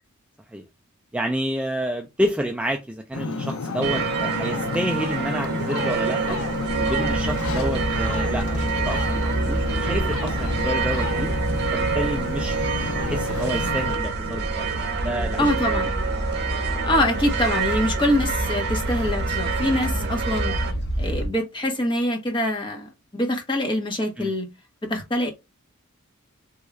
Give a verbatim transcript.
صحيح. يعني بتفرق معاكِ إذا كان الشخص دوّة هيستاهل إن أنا أعتذر له والّا لأ، وبين إن الشخص دوّة لأ مش ناقصه مش هيفرق أصلًا اعتذاري دوّة ليه، فبالتالي مش هاحس إن هو يستاهل الاعتذار بتاعي، ده العكس آه طبعًا. تمامًا. آه أكيد طبعًا، يعني مش كل الناس تستاهل الاعتذار، في ناس أصلًا آآ بتحس إن هي كده بتختلق إمم. المشاكل، بتختلق